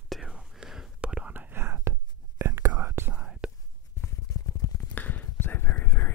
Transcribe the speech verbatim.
to put on a hat and go outside. It's a very, very